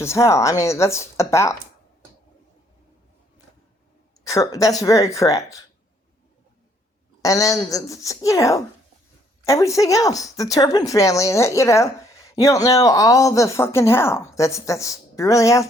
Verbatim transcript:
as hell. I mean, that's about... That's very correct. And then, you know, everything else. The Turpin family, you know, you don't know all the fucking hell. That's, that's, you really have